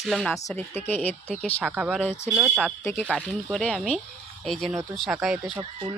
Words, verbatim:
ছিলাম নার্সারির থেকে, এর থেকে শাখা বার হয়েছিল, তার থেকে কাটিং করে আমি এই যে নতুন শাখা, এতে সব ফুল